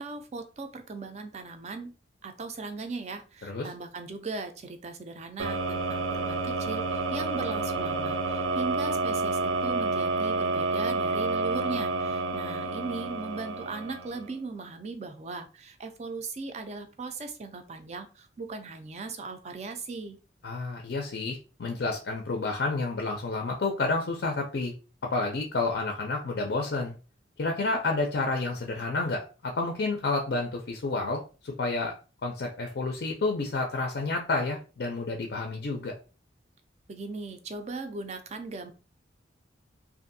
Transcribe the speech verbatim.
atau foto perkembangan tanaman atau serangganya ya. Terus? Tambahkan juga cerita sederhana tentang perubahan kecil yang berlangsung lama hingga spesies itu menjadi berbeda dari leluhurnya. Nah, ini membantu anak lebih memahami bahwa evolusi adalah proses jangka panjang, bukan hanya soal variasi. Ah, iya sih. Menjelaskan perubahan yang berlangsung lama tuh kadang susah tapi, apalagi kalau anak-anak mudah bosen. Kira-kira ada cara yang sederhana nggak? Atau mungkin alat bantu visual supaya konsep evolusi itu bisa terasa nyata ya dan mudah dipahami juga. Begini, coba gunakan gambar